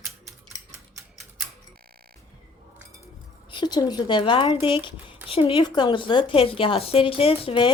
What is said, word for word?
Sütümüzü de verdik. Şimdi yufkamızı tezgaha sereceğiz ve